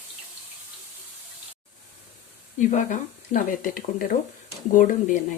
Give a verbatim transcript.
ಇವಾಗ ನಾವು ಎತ್ತಿಟ್ಕೊಂಡಿರೋ ಗೋಡಂಬಿಯನ್ನು